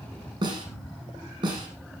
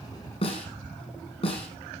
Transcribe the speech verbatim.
(no speech)